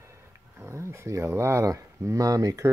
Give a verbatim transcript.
I see a lot of mommy curls.